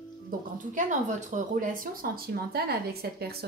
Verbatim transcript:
Donc en tout cas, dans votre relation sentimentale avec cette personne,